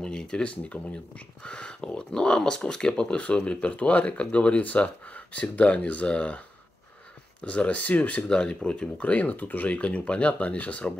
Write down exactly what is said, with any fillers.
не интересен, никому не нужен. Вот. Ну а московские попы в своем репертуаре, как говорится, всегда они за, за Россию, всегда они против Украины. Тут уже и коню понятно, они сейчас работают.